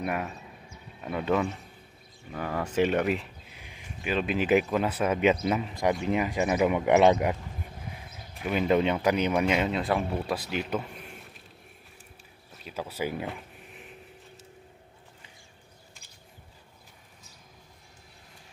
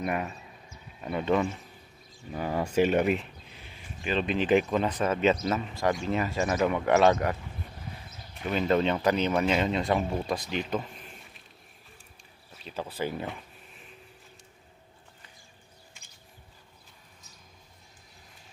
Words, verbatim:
na ano doon na celery, pero binigay ko na sa Vietnam. Sabi niya siya na daw mag-alaga at gawin daw niyang taniman niya yun, yung isang butas dito. Pakita ko sa inyo.